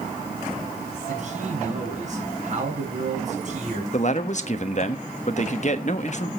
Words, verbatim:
That he knows how the world's tears. The letter was given them, but they could get no information.